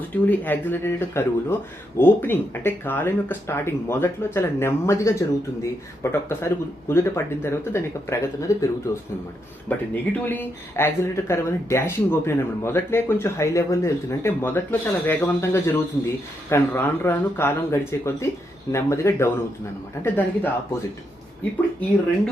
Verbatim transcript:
Positively accelerated కరువులో opening అంటే కాలం యొక్క స్టార్టింగ్ మొదట్లో చాలా నెమ్మదిగా జరుగుతుంది. బట్ ఒక్కసారి కుదుట పడిన తర్వాత దాని యొక్క ప్రగతి అనేది పెరుగుతూ వస్తుంది అనమాట. బట్ నెగిటివ్లీ యాక్సిలరేటెడ్ కరువు అనేది డాషింగ్ ఓపెనింగ్ అనమాట. మొదట్లే కొంచెం హై లెవెల్లో వెళ్తుంది, అంటే మొదట్లో చాలా వేగవంతంగా జరుగుతుంది, కానీ రాను రాను కాలం గడిచే కొద్దీ నెమ్మదిగా డౌన్ అవుతుంది అనమాట. అంటే దానికి ఇది ఆపోజిట్. ఇప్పుడు ఈ రెండు